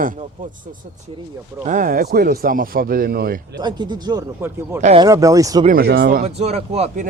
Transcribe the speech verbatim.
No, pozzo Sozzeria proprio. Eh, è quello stavamo a far vedere noi. Anche di giorno qualche volta. Eh, noi abbiamo visto prima. Io sto mezz'ora qua, appena